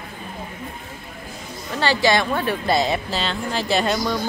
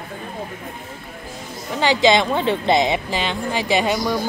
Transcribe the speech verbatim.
Bữa nay trời không có được đẹp nè, hôm nay trời hơi mưa